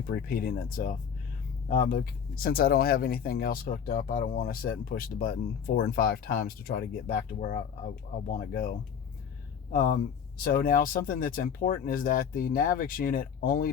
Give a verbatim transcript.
repeating itself. Um, but since I don't have anything else hooked up, I don't want to sit and push the button four and five times to try to get back to where I, I, I want to go. Um, so now something that's important is that the Navix unit only